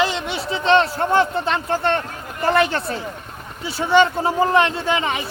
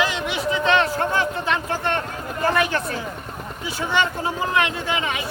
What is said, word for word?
এই বৃষ্টিতে সমস্ত ধান ক্ষেতে তলায় গেছে, কৃষকের কোনো মূল্যায়ন দেয় না।